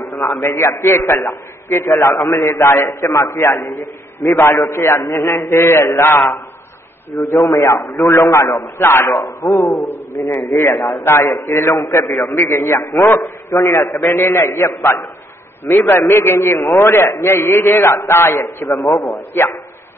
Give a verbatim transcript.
什么没这别出了，别出了，我们的大爷什么皮啊哩，没把路皮啊，明天这啦，路中没有，路龙啊咯，拉咯，呼，明天这啦，大爷这龙隔壁了，没跟讲，我叫你那这边的那一把，没把没跟你我的，你一这个大爷基本没过讲。